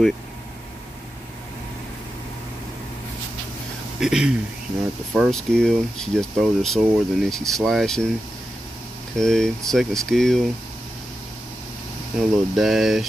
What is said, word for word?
Now at the first skill, she just throws her swords and then she's slashing. Okay, second skill, a little dash.